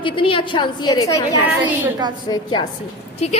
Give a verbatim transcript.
कितनी अक्षांशीय रेखा है? इक्यासी। ठीक है।